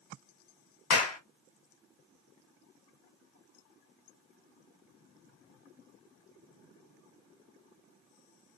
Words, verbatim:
(no speech)